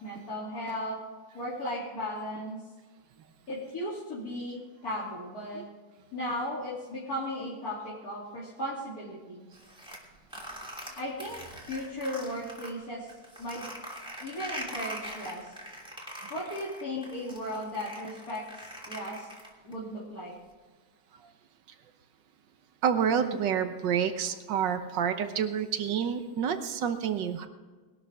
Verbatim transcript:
mental health, work-life balance. It used to be taboo, but now it's becoming a topic of responsibility. I think future workplaces might even encourage rest. What do you think a world that respects rest would look like? A world where breaks are part of the routine, not something you